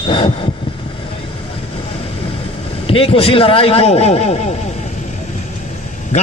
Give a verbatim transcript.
ठीक उसी लड़ाई को